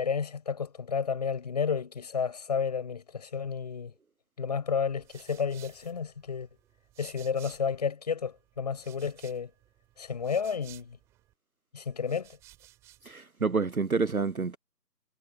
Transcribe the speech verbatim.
herencia está acostumbrada también al dinero y quizás sabe de administración y lo más probable es que sepa de inversión, así que ese dinero no se va a quedar quieto. Lo más seguro es que se mueva y, y se incremente. No, pues está interesante.